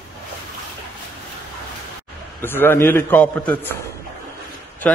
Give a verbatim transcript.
This is our newly carpeted